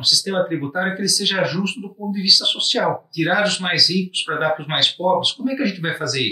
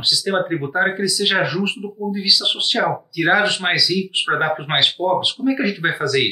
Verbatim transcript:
um sistema tributário que ele seja justo do ponto de vista social. Tirar os mais ricos para dar para os mais pobres, como é que a gente vai fazer isso?